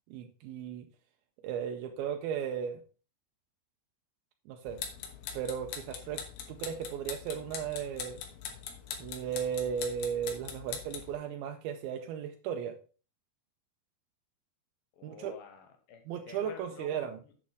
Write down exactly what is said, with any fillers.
Y, y, eh, yo creo que, no sé, pero quizás Shrek, ¿tú crees que podría ser una de, de las mejores películas animadas que se ha hecho en la historia? Muchos, Ua, este, muchos lo bueno, no, consideran.